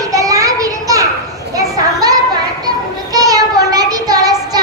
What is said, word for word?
இதெல்லாம் விடுங்க, என் சம்பள பணத்தை முழுக்க என் பொண்டாட்டி தொலைச்சிட்டா.